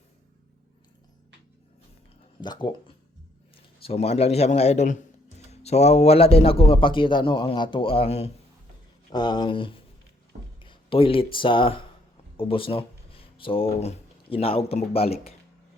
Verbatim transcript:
Dako. So maan lang ni siya mga idol. So uh, wala din ako mapakita no ang ato ang ang toilet sa ubos no. So inaog ta magbalik.